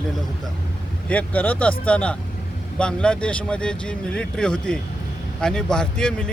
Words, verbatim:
केलेलं होतं. हे करत असताना बांगलादेशमध्ये जी मिलिटरी होती आणि भारतीय मिलिटरी